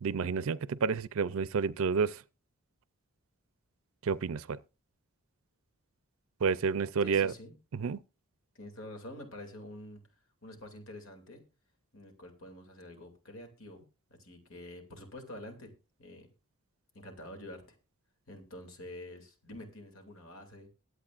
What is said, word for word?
de imaginación. ¿Qué te parece si creamos una historia entre los dos? ¿Qué opinas, Juan? Puede ser una Sí, sí, historia. sí. Ujú. Tienes toda la razón. Me parece un, un espacio interesante en el cual podemos hacer algo creativo. Así que, por supuesto, adelante. Eh, encantado de ayudarte. Entonces, dime, ¿tienes alguna base?